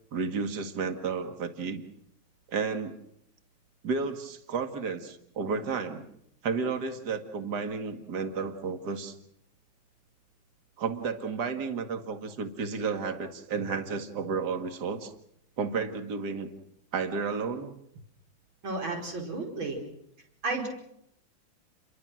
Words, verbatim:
reduces mental fatigue, and builds confidence over time. Have you noticed that combining mental focus, com- that combining mental focus with physical habits enhances overall results compared to doing either alone? Oh, absolutely. I